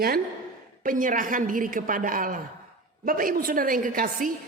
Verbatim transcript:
dengan penyerahan diri kepada Allah. Bapak Ibu Saudara yang kekasih,